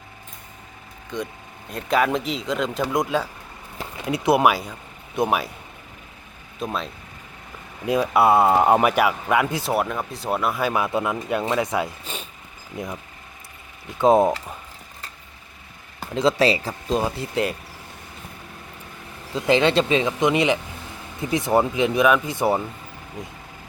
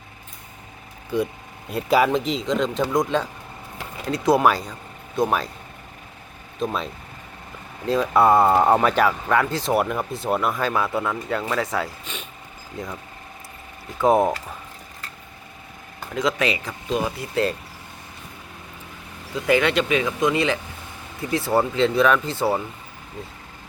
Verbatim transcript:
เกิดเหตุการณ์เมื่อกี้ก็เริ่มชำรุดแล้วอันนี้ตัวใหม่ครับตัวใหม่ตัวใหม่อันนี้อ่าเอามาจากร้านพี่สอนนะครับพี่สอนเอาให้มาตอนนั้นยังไม่ได้ใส่นี่ครับนี่ก็อันนี้ก็แตกครับตัวที่แตกตัวแตกน่าจะเปลี่ยนกับตัวนี้แหละที่พี่สอนเปลี่ยนอยู่ร้านพี่สอนนี่